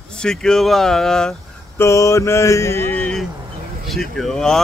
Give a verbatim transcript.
शिकवा तो नहीं शिकवा